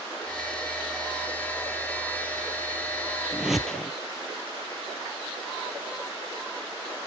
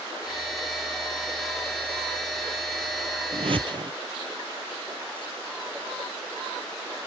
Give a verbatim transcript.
(no speech)